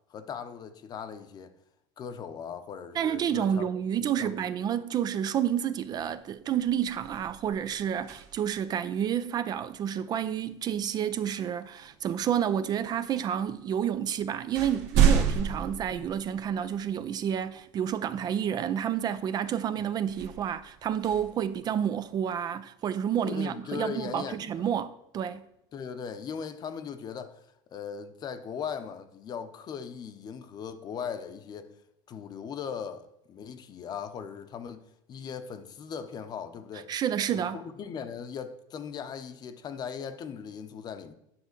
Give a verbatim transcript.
和大陆的其他的一些歌手啊，或者但是这种是说唱。勇于就是摆明了，就是说明自己的的政治立场啊，或者是就是敢于发表，就是关于这些就是怎么说呢？我觉得他非常有勇气吧，因为因为我平常在娱乐圈看到，就是有一些，比如说港台艺人，他们在回答这方面的问题话，他们都会比较模糊啊，或者就是模棱两嗯，可，要不就是保持沉掩掩。默。对，对对对，因为他们就觉得，呃，在国外嘛，要刻意迎合国外的一些主流的媒体啊，或者是他们一些粉丝的偏好，对不对？是的，是你不可的。避免的要增加一些掺杂一些政治的因素在里面。